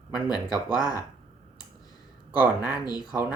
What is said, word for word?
มันเหมือนกับว่าก่อนหน้านี้เขา